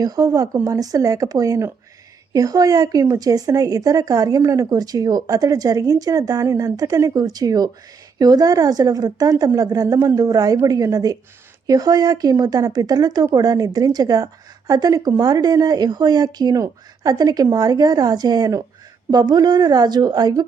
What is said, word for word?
యెహోవాకు మనసు లేకపోయెను. యెహోయాకీము చేసిన ఇతర కార్యములను గూర్చియు అతడు జరిగించిన దానినంతటిని గూర్చియు యూదారాజుల వృత్తాంతముల గ్రంథమందు వ్రాయబడి ఉన్నది. యెహోయాకీము తన పితరులతో కూడా నిద్రించగా అతని కుమారుడైన యెహోయాకీను అతనికి మారిగా రాజయ్యను. బబులోను రాజు ఐగుప్తు